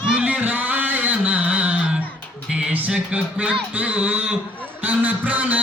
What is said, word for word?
ಹುಲಿರಾಯನ ದೇಶಕ್ಕೆ ಕೊಟ್ಟು ತನ್ನ ಪ್ರಾಣ